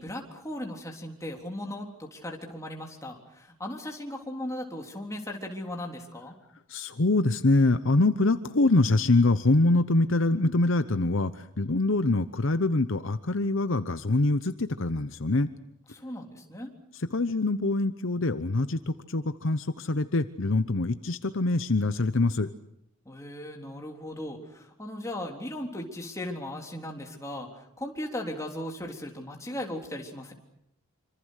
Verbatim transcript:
ブラックホールの写真って本物と聞かれて困りました。あの写真が本物だと証明された理由は何ですか？そうですね。あのブラックホールの写真が本物と認めら認められたのは、ルドンドールの暗い部分と明るい輪が画像に映っていたからなんですよね。そうなんですね。世界中の望遠鏡で同じ特徴が観測されて、ルドンとも一致したため信頼されてます。へえ、なるほど。あの、じゃあ、理論と一致しているのは安心なんですが、コンピューターで画像を処理すると間違いが起きたりしません？